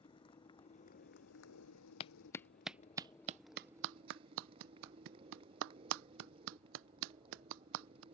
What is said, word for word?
(no speech)